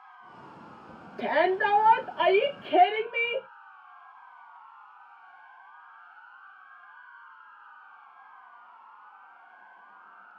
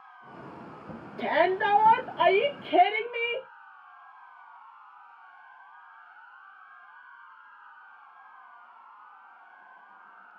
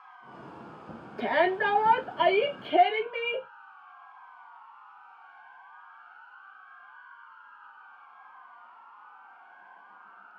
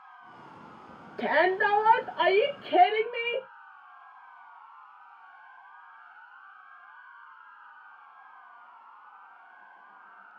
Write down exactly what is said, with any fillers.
Ten dollars? Are you kidding me?